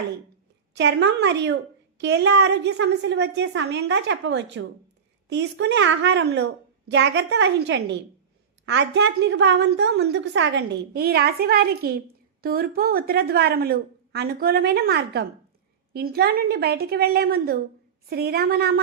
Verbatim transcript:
చర్మం మరియు కీళ్ళ ఆరోగ్య సమస్యలు వచ్చే సమయంగా చెప్పవచ్చు. తీసుకునే ఆహారంలో జాగ్రత్త వహించండి. ఆధ్యాత్మిక భావంతో ముందుకు సాగండి. ఈ రాశి వారికి తూర్పు ఉత్తర ద్వారములు అనుకూలమైన మార్గం. ఇంట్లో నుండి బయటికి వెళ్లే ముందు శ్రీరామనామ